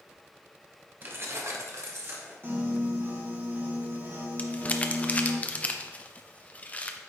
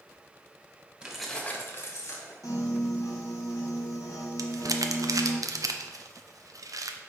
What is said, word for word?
(no speech)